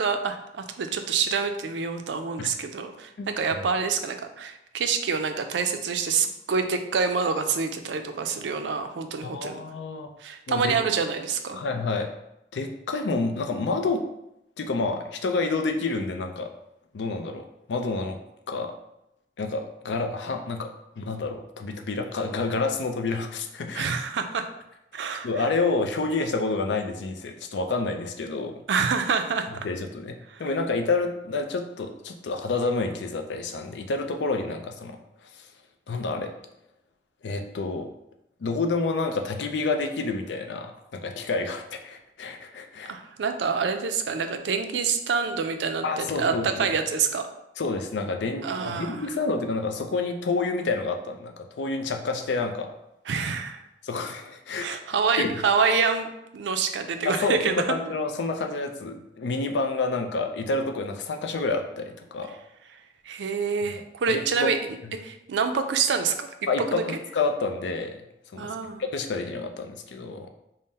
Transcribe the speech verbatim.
か、あ後でちょっと調べてみようとは思うんですけど、なんかやっぱあれですか、なんか景色をなんか大切にしてすっごいでっかい窓がついてたりとかするような本当にホテルがああ、たまにあるじゃないですか。はいはい。でっかいもん、なんか窓っていうかまあ人が移動できるんで、なんかどうなんだろう。窓なのか、なんかガラ、は、なんかなんだろう。扉、扉か、ガガラスの扉。ちょっとあれを表現したことがないんで人生でちょっとわかんないですけど、で、ちょっとね。でもなんか至る、なちょっと、ちょっと肌寒い季節だったりしたんで、至るところになんかその、なんだあれ。えっと、どこでもなんか焚き火ができるみたいな、なんか機械があって。なんかあれですか、なんか電気スタンドみたいになっあ、ててそうそうそう。あったかいやつですか？そうです。なんか電気、あ、電気スタンドっていうか、なんかそこに灯油みたいのがあったんで、なんか灯油に着火して、なんか、そこハワイ、ハワイアンのしか出てこあ、そう、そんないけど。な感じの、そんな感じのやつ、ミニバンがなんか、至るところになんかさん箇所ぐらいあったりとか、へえ、これちなみに、で、え、何泊したんですか？一まあ、一泊だけ？泊二日だったんで、そうです。一あ泊しかできなかったんですけど、